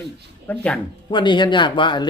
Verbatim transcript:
วันจันทร์วันนี้เห็นยากว่า